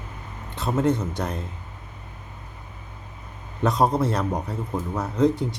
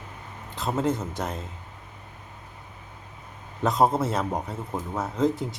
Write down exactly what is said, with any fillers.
เขาไม่ได้สนใจแล้วเขาก็พยายามบอกให้ทุกคนรู้ว่าเฮ้ยจริงๆ